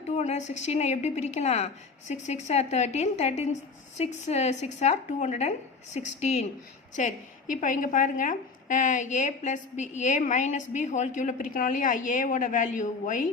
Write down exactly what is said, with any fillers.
Two hundred சிக்ஸ்டீனை எப்படி பிரிக்கலாம்? Six six R thirteen, thirteen six six R two hundred and sixteen. சரி, இப்போ இங்கே பாருங்கள், ஏ plus B A minus B whole கியூவில் பிரிக்கணும் இல்லையா? ஏவோட வேல்யூ ஒய்